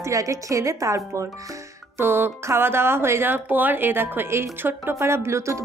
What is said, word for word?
তুই আগে খেলে তারপর। তো খাওয়া দাওয়া হয়ে যাওয়ার পর এ দেখো এই ছোট্ট পাড়া ব্লুটুথ